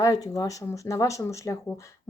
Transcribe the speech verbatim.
у вашому, на вашому шляху.